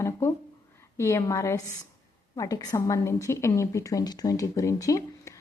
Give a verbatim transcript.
మనకు ఈఎంఆర్ఎస్ వాటికి సంబంధించి ఎన్ఈపి ట్వంటీ ట్వంటీ గురించి